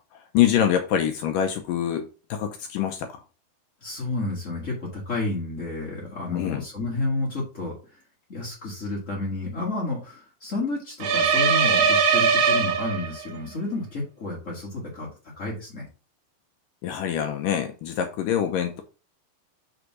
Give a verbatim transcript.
ニュージーランドやっぱりその外食高くつきましたか？そうなんですよね。結構高いんで、あの、うん。その辺をちょっと安くするために、あ、まあ、あの、サンドイッチとかそういうのを売ってるところもあるんですけども、それでも結構やっぱり外で買うと高いですね。やはりあのね、自宅でお弁当